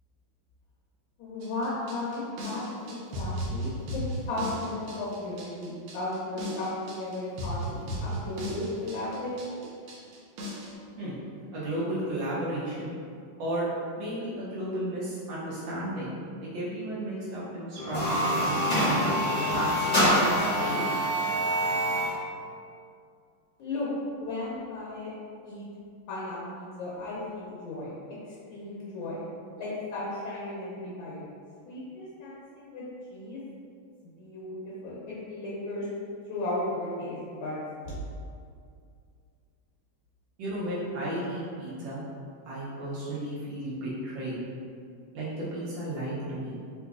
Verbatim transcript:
What have you done exactly? It's awesome talking about your favorite hobby. Have you really collaborate? Hmm. A global collaboration, or maybe a global misunderstanding, like everyone mixed up in struggling to understand that's impossible. Look, when I eat pineapple pizza, I feel joy, extreme joy, like sunshine in every bite. Sweetness dancing with cheese, it's beautiful. It lingers throughout your taste buds. You know, when I eat pizza, I personally feel betrayed. Like the pizza lied to me.